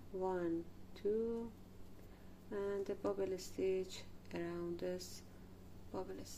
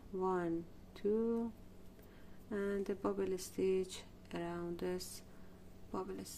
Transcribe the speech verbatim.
one, two, and a bubble stitch around this bubble stitch.